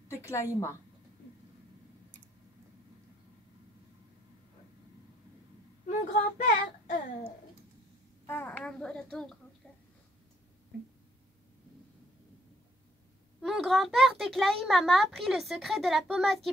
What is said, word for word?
Tecla-ima. Mon grand-père... Euh... Ah, un bon à ton grand-père. Mon grand-père Tecla-ima m'a appris le secret de la pommade qui